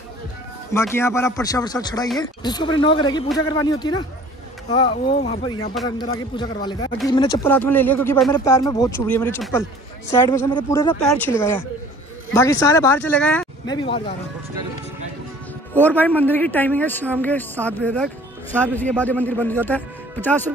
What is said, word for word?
बाकी यहाँ पर आप प्रसाद वर्साद चढ़ाइए। जिसको अपनी नौ ग्रह की पूजा करवानी होती है ना, हाँ वो वहाँ पर यहाँ पर अंदर आके पूजा करवा लेता है। बाकी मैंने चप्पल हाथ में ले लिया क्योंकि भाई मेरे पैर में बहुत चुभ रही है मेरी चप्पल, साइड में से मेरे पूरे ना पैर छिल गए हैं। बाकी सारे बाहर चले गए हैं, मैं भी बाहर जा रहा हूँ। और भाई मंदिर की टाइमिंग है शाम के सात बजे तक, सात बजे के बाद ये मंदिर बंद हो जाता है। पचास